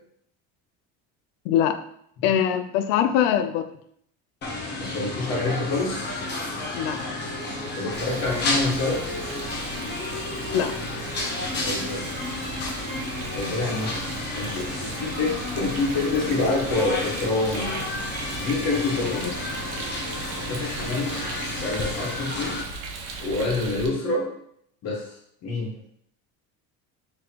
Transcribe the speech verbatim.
لا آه بس عارفة بطل. بس ما فيش على حته خالص. لا طب اتفرجت على فيلم مسار؟ لا كنت الناس يبقى عارفه هو دي كانت مدرسة فتح حمام وقال يسرى بس مين؟